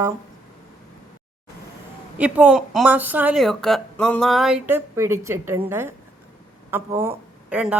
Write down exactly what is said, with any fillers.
ഇപ്പോൾ മസാലയൊക്കെ നന്നായിട്ട് പിടിച്ചിട്ടുണ്ട്. അപ്പോൾ രണ്ടാം